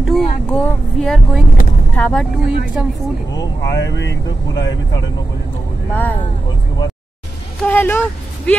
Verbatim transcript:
to go. We are going Dhaba to eat some food. वो आए भी एक तो बुलाए भी साढ़े नौ बजे नौ बजे. Bye. और उसके बाद. So hello. We